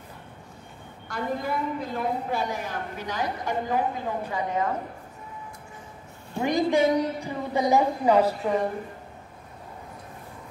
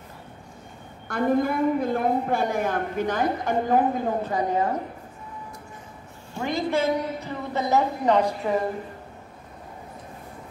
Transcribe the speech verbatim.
Anulom Vilom Pranayam. Vinayak, Anulom Vilom Pranayam. Breathe in through the left nostril.